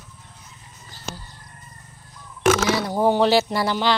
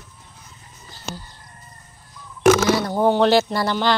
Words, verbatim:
Ayan, nangungulit na naman.